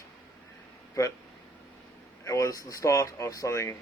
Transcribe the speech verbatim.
But it was the start of something